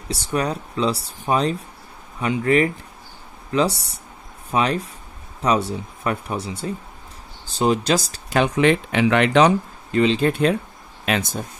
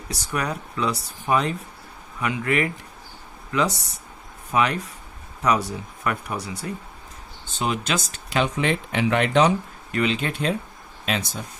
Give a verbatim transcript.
square plus five hundred plus five thousand, five thousand. See, so just calculate and write down, you will get here answer.